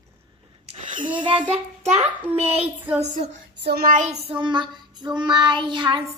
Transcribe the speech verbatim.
that that makes so so so my so my so my hands